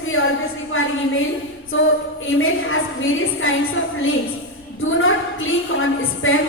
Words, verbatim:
We always require email. So email has various kinds of links. Do not click on spam